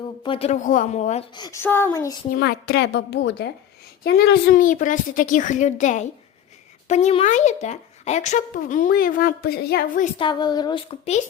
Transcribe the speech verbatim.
по-другому. Що мені знімати треба буде? Я не розумію просто таких людей. Понімаєте? А якщо б ми вам, ви ставили русську пісню,